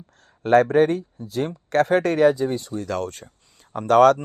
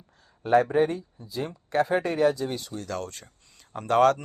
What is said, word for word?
Library, gym, cafeteria જેવી સુવિધાઓ છે. અમદાવાદનું